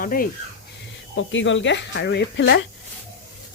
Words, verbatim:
দেই পকি গ'লগে আৰু এইফালে